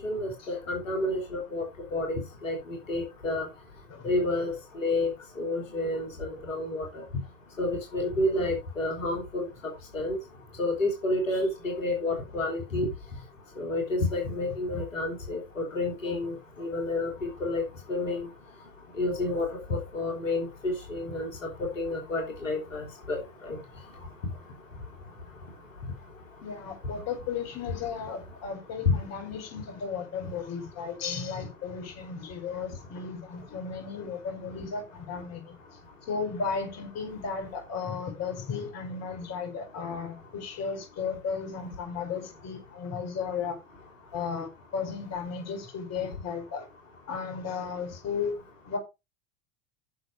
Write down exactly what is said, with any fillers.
is the contamination of water bodies, like we take uh, rivers, lakes, oceans, and groundwater, so which will be like a harmful substance. So these pollutants degrade water quality. So it is like making it unsafe for drinking. Even there are people like swimming, using water for farming, fishing, and supporting aquatic life as well, right? Yeah, water pollution is a, a very contamination of the water bodies, right? In like oceans, rivers, seas, and so many water bodies are contaminated. So by drinking that, uh, the sea animals, right, uh, fishes, turtles, and some other sea animals are uh, uh, causing damages to their health. And uh, so